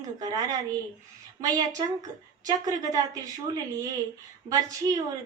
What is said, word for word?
करारा रे। मैया चंक चक्र गदा त्रिशूल लिए, बरछी और